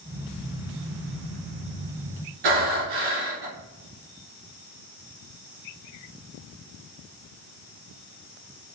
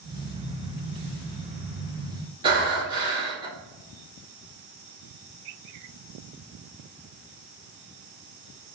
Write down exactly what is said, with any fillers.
(no speech)